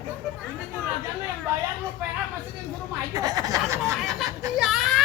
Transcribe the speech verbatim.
Ini nyurah aja yang bayar lu P A masih disuruh maju.